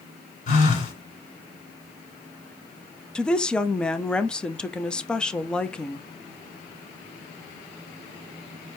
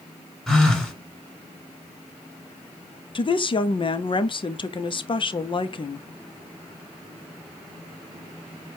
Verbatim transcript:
To this young man Remsen took an especial liking.